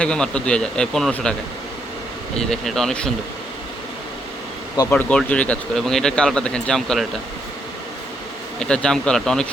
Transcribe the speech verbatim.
থাকবে মাত্র দুই হাজার পনেরোশো টাকায়। এই যে দেখেন, এটা অনেক সুন্দর, কপার গোল্ড জুড়ে কাজ করে, এবং এটার কালারটা দেখেন জাম কালার, এটা এটা জাম কালারটা অনেক